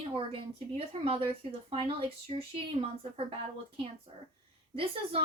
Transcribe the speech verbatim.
in Oregon to be with her mother through the final excruciating months of her battle with cancer. This is